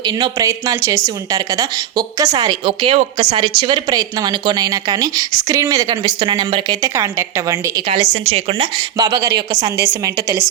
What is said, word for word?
ఎన్నో ప్రయత్నాలు చేసి ఉంటారు కదా, ఒక్కసారి ఒకే ఒక్కసారి చివరి ప్రయత్నం అనుకోనైనా కానీ స్క్రీన్ మీద కనిపిస్తున్న నెంబర్కి అయితే కాంటాక్ట్ అవ్వండి. ఇక ఆలస్యం చేయకుండా బాబాగారి యొక్క సందేశం ఏంటో తెలుసు